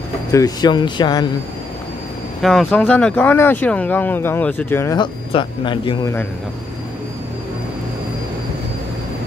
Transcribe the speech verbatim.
từ Sông San， 像松山的高粱系统钢路钢，我是觉得好在南京湖南港。